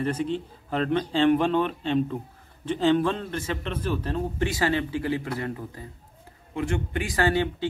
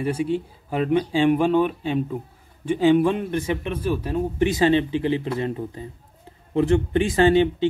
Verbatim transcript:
जैसे कि हार्ट में एम वन और एम टू, जो एम वन रिसेप्टर्स जो होते हैं ना वो प्री साइनेप्टिकली प्रेजेंट होते हैं, और जो प्री साइनेप्टिक